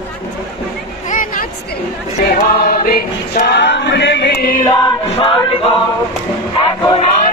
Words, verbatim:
হ্যাঁ নাচতে হবে সামনে মিলন স্বর্গ এখন